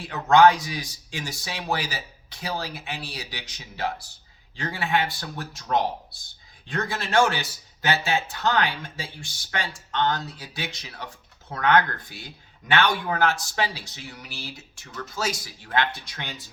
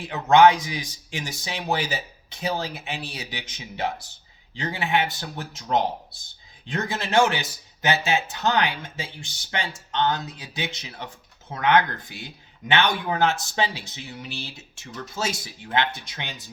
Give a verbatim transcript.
arises in the same way that killing any addiction does. You're going to have some withdrawals. You're going to notice that that time that you spent on the addiction of pornography, now you are not spending, so you need to replace it. You have to transmit